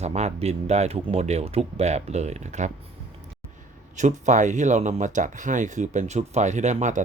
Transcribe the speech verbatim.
สามารถบินได้ทุกโมเดลทุกแบบเลยนะครับชุดไฟที่เรานำมาจัดให้คือเป็นชุดไฟที่ได้มาตร